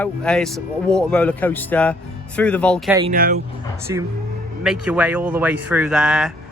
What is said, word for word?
It's a water roller coaster through the volcano, so you make your way all the way through there.